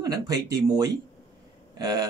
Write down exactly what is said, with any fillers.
นั้นเพย์ตีมวย